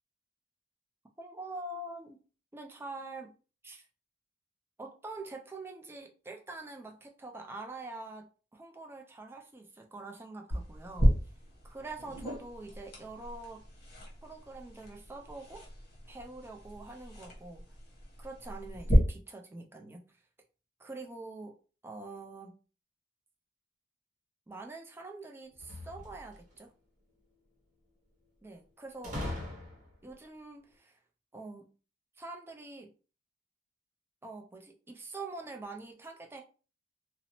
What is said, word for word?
홍보는 잘 어떤 제품인지 일단은 마케터가 알아야 홍보를 잘 할 수 있을 거라 생각하고요. 그래서 저도 이제 여러 프로그램들을 써보고 배우려고 하는 거고, 그렇지 않으면 이제 뒤처지니까요. 그리고 어 많은 사람들이 써봐야겠죠. 네, 그래서 요즘 어 사람들이 어 뭐지 입소문을 많이 타게 될